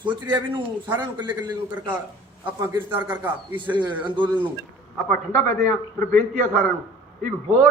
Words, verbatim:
ਸੋਚ ਰਿਹਾ ਵੀ ਇਹਨੂੰ ਸਾਰਿਆਂ ਨੂੰ ਇਕੱਲੇ ਇਕੱਲੇ ਨੂੰ ਕਰਕੇ ਆਪਾਂ ਗ੍ਰਿਫਤਾਰ ਕਰਕੇ ਇਸ ਅੰਦੋਲਨ ਨੂੰ ਆਪਾਂ ਠੰਡਾ ਪੈਦੇ ਹਾਂ। ਫਿਰ ਬੇਨਤੀ ਆ ਸਾਰਿਆਂ ਨੂੰ ਵੀ ਹੋਰ